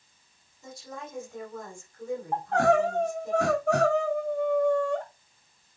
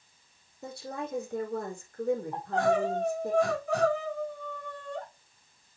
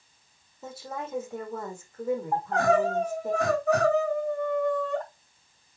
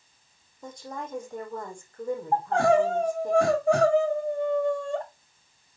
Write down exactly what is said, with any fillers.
Such light as there was glimmered upon the woman's face.